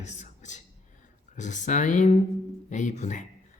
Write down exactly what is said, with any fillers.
했어, 그치? 그래서 사인 A분의